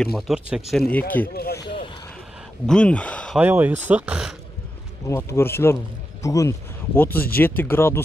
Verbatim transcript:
жыйырма төрт сексен эки. Күн аябай ысык. Урматтуу көрүүчүлөр, бүгүн отуз жети градус